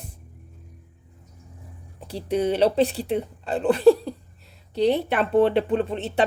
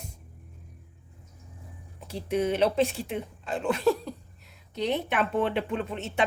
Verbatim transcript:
Kita lopes kita. Okey, campur depur-depur hitam